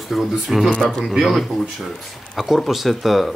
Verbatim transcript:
Его досветил, mm-hmm. так он белый mm-hmm. получается. А корпус это